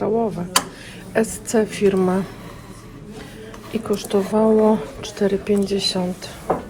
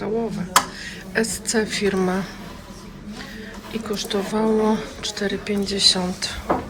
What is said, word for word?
Stałowe S C firma i kosztowało cztery pięćdziesiąt.